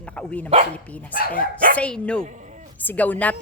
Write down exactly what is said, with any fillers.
nakauwi ng Pilipinas. Kaya say no. Sigaw natin.